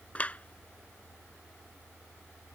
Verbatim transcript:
(no speech)